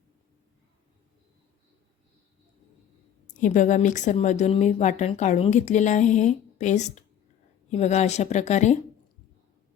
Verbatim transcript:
हे बघा मिक्सरमधून मी वाटण काढून घेतलेलं आहे, हे पेस्ट. हे बघा अशा प्रकारे